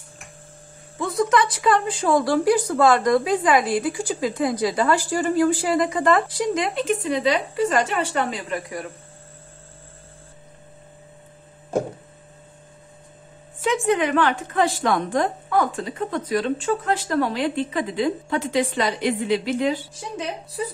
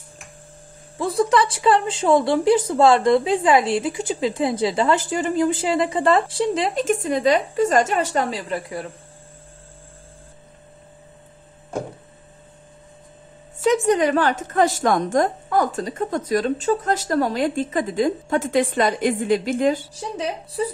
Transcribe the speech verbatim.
Buzluktan çıkarmış olduğum bir su bardağı bezelyeydi. Küçük bir tencerede haşlıyorum yumuşayana kadar. Şimdi ikisini de güzelce haşlanmaya bırakıyorum. Sebzelerim artık haşlandı. Altını kapatıyorum. Çok haşlamamaya dikkat edin. Patatesler ezilebilir. Şimdi süzgeç